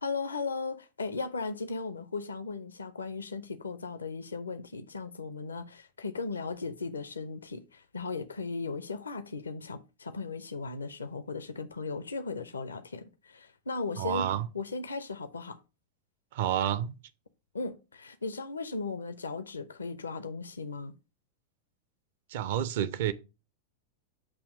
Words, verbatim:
h e l l o h e l l o 哎，要不然今天我们互相问一下关于身体构造的一些问题，这样子我们呢可以更了解自己的身体，然后也可以有一些话题跟小小朋友一起玩的时候，或者是跟朋友聚会的时候聊天。那我先好啊，我先开始好不好？好啊，嗯，你知道为什么我们的脚趾可以抓东西吗？脚趾可以